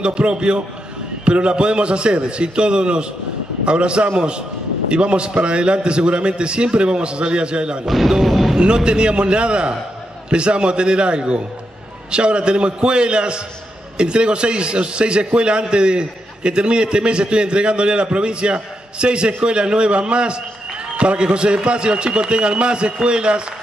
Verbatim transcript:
propio, pero la podemos hacer. Si todos nos abrazamos y vamos para adelante, seguramente siempre vamos a salir hacia adelante. Cuando no teníamos nada, pensábamos a tener algo. Ya ahora tenemos escuelas, entrego seis, seis escuelas antes de que termine este mes. Estoy entregándole a la provincia seis escuelas nuevas más para que José de Paz y los chicos tengan más escuelas.